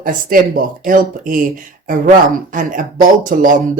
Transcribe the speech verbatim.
a Stenbock, help a, a Ram, and a Baltalon